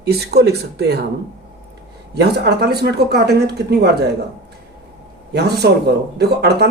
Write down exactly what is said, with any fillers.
इसको लिख सकते हैं हम, यहां से अड़तालीस मिनट को काटेंगे तो कितनी बार जाएगा, यहां से सॉल्व करो। देखो अड़तालीस